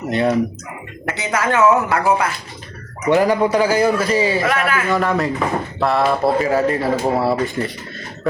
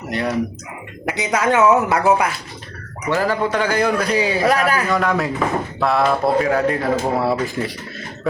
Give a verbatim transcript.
Ayan. Nakita nyo, oh, bago pa. Wala na po talaga yun kasi wala sabi nga namin, pa-opera din, ano po mga business.